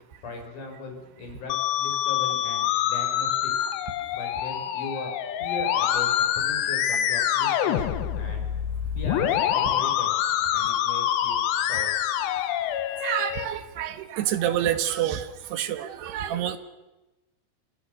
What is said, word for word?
For example, in drug discovery and diagnostics. But then you uh, hear about the potential for job creation and bias in return, and it makes you pause. It's a double edged sword for sure. I'm, al-